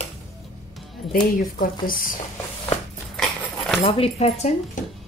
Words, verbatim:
And there you've got this lovely pattern